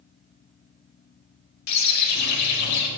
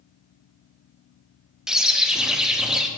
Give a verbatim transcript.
(no speech)